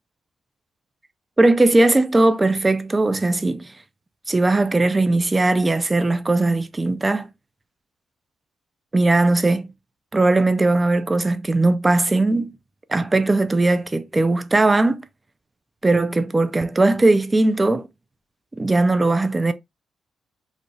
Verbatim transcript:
Pero es que si haces todo perfecto, o sea, si, si vas a querer reiniciar y hacer las cosas distintas, mira, no sé, probablemente van a haber cosas que no pasen, aspectos de tu vida que te gustaban, pero que porque actuaste distinto ya no lo vas a tener.